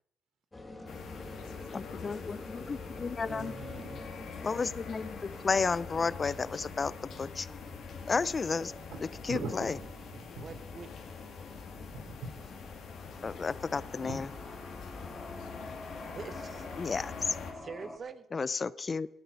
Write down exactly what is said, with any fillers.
Yeah. What was the name of the play on Broadway that was about the butcher? Actually, that was a cute play. I forgot the name. Yes. Seriously? It was so cute.